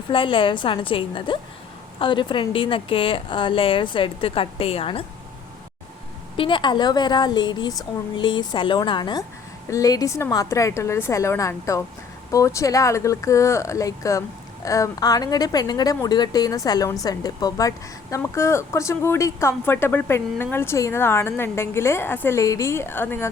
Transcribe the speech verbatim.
Butterfly ലെയേഴ്സാണ് ചെയ്യുന്നത്. അവർ ഫ്രണ്ടിൽ നിന്നൊക്കെ ലെയേഴ്സ് എടുത്ത് കട്ട് ചെയ്യാണ്. പിന്നെ അലോവേര ലേഡീസ് ഓൺലി സലോണാണ്, ലേഡീസിന് മാത്രമായിട്ടുള്ളൊരു സലോണാണ് കേട്ടോ. അപ്പോൾ ചില ആളുകൾക്ക് ലൈക്ക് ആണുങ്ങളുടെ പെണ്ണുങ്ങളുടെ മുടി കട്ട് ചെയ്യുന്ന സലോൺസ് ഉണ്ട് ഇപ്പോൾ. ബട്ട് നമുക്ക് കുറച്ചും കൂടി കംഫർട്ടബിൾ പെണ്ണുങ്ങൾ ചെയ്യുന്നതാണെന്നുണ്ടെങ്കിൽ ആസ് എ ലേഡി നിങ്ങൾക്ക്